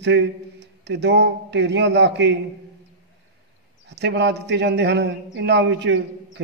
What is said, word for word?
थे ते दो ढेरियां ला के हत्थे बना दिते जाते हैं। इन्हां विच